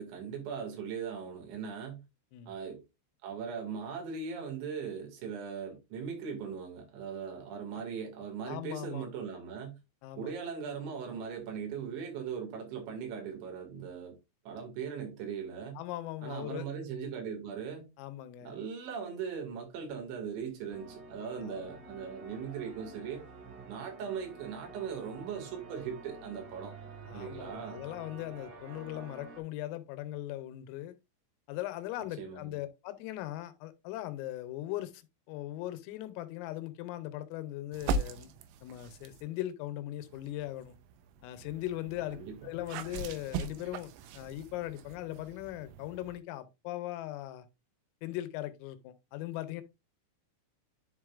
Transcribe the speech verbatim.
கண்டிப்பா அத சொல்லி தான் ஆவணும். ஏன்னா, அ ம். அவர மாதிரியே வந்து சில மிமிக்ரி பண்ணுவாங்க. அதாவது அவர மாரியே, அவர் மாரி பேசுறது ஆமாமா. மட்டும் இல்லாம, உடை ஆமாங்க. அலங்காரமும் அவர மாரியே பண்ணிட்டு, விவேக் வந்து ஒரு படத்துல பண்ணி காட்டியிருப்பாரு. அந்த படம் பேர் எனக்கு தெரியல. ஆமாமாமா. ஆனா அவர அவரு மாரியே செஞ்சு காட்டியிருப்பாரு. ஆமாங்க. நல்லா வந்து மக்கள்ட்ட வந்து அது ரீச் இருந்துச்சு. அதாவது அந்த ஆமா. அந்த மிமிக்ரிக்கும் சரி, நாட்டமைக்கு நாட்டமை ரொம்ப சூப்பர் ஹிட் அந்த படம். இல்லீங்களா? ஆமாங்க. அதெல்லாம் வந்து அந்த தொண்ணூறுகள்ல மறக்க முடியாத படங்கள்ல ஒன்று. அதெல்லாம் அதெல்லாம் அந்த அந்த நிச்சயமாங்க. பார்த்தீங்கன்னா, அ அதான் அந்த ஒவ்வொரு ஸ் ஒவ்வொரு சீனும் பார்த்தீங்கன்னா, அது முக்கியமா அந்த படத்துல அது வந்து நம்ம செ செந்தில் கவுண்டமணிய சொல்லியே ஆகணும். அ செந்தில் வந்து அதுக்கு கண்டிப்பா. முன்னாடிலாம் வந்து ரெண்டு பேரும் அ ஈக்குவலா நடிப்பாங்க. அதுல பார்த்தீங்கன்னா, கவுண்டமணிக்கு அப்பாவா செந்தில் கேரக்டர் இருக்கும். அதுவும் பார்த்தீங்க